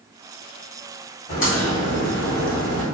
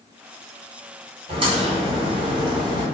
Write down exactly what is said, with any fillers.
(no speech)